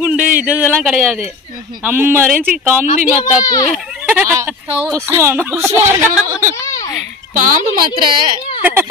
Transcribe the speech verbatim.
குண்டு இதெல்லாம் கிடையாது. நம்ம ரேஞ்சுக்கு கம்பி மத்தாப்பு, பாம்பு மாத்திரை